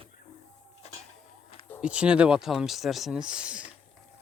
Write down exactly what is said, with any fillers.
İçine de batalım isterseniz.